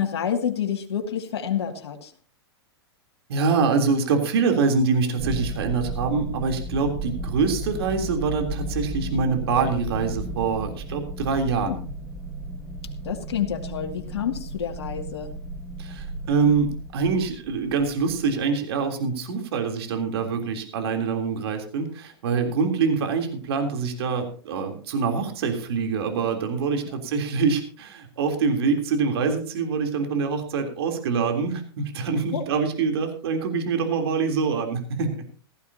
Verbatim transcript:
Reise, die dich wirklich verändert hat? Ja, also es gab viele Reisen, die mich tatsächlich verändert haben, aber ich glaube, die größte Reise war dann tatsächlich meine Bali-Reise vor, ich glaube, drei Jahren. Das klingt ja toll. Wie kam es zu der Reise? Ähm, eigentlich, äh, ganz lustig, eigentlich eher aus 'nem Zufall, dass ich dann da wirklich alleine da rumgereist bin, weil grundlegend war eigentlich geplant, dass ich da, äh, zu 'ner Hochzeit fliege, aber dann wurde ich tatsächlich auf dem Weg zu dem Reiseziel wurde ich dann von der Hochzeit ausgeladen. Und dann da Oh, habe ich gedacht: „Dann gucke ich mir doch mal Bali so an.“